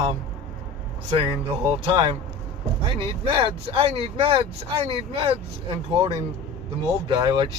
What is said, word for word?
I'm saying the whole time, I need meds, I need meds, I need meds, and quoting the mold guy like